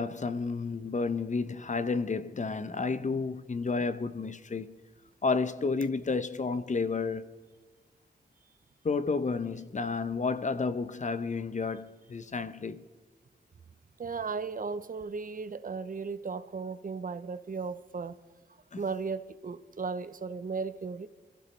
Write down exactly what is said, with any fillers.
Have someone with hidden depth, and I do enjoy a good mystery or a story with a strong, clever protagonist. And what other books have you enjoyed recently? Yeah, I also read a really thought-provoking biography of uh, Maria, Cu- Larry, sorry, Mary Curie.